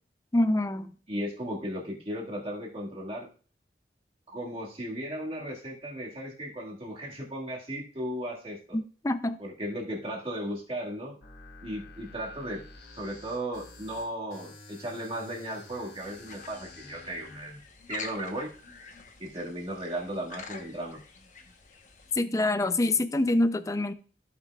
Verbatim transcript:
Ujú. Y es como que lo que quiero tratar de controlar, como si hubiera una receta de, ¿sabes qué? Cuando tu mujer se ponga así, tú haz esto, porque es lo que trato de buscar, ¿no? Y, y trato de, sobre todo, no echarle más leña al fuego, que a veces me pasa que yo te digo, me pierdo, me voy y termino regándola más en el drama. Sí, claro, sí, sí te entiendo totalmente.